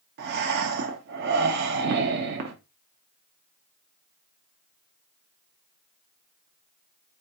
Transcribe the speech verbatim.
(no speech)